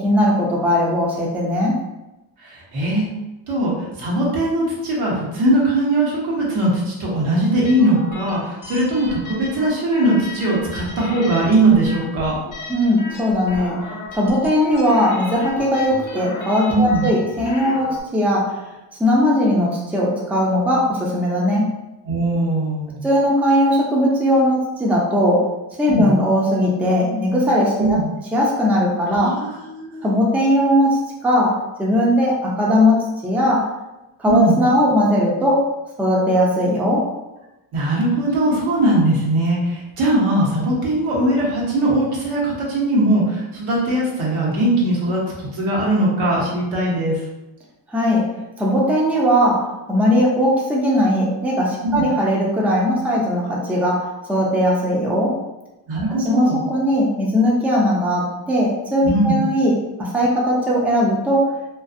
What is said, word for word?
気になることがあれば教えてね。えーっと、サボテンの土は普通の観葉植物の土と同じでいいのか、それとも特別な種類の土を使った方がいいのでしょうか？うん、そうだね。サボテンには水はけが良くて乾きやすうん。い専用の土や砂混じりの土を使うのがおすすめだね。お普お。通の観葉植物用の土だと水分うん。が多すぎて根腐れしやうん。しやすくなるから、サボテン用の土か自分で赤玉土や川うん。砂を混ぜると育てやすいよ。なるほど、そうなんですね。じゃあ、サボテンを植える鉢の大きさや形にも、育てやすさや元気に育つコツがあるのか知りたいです。はい。サボテンにはあまり大きすぎない根がしっうん。かり張れるくらいのサイズの鉢が育てやすいよ。なるほど。鉢の底に水抜き穴があって通気うん。性のいい浅い形を選ぶと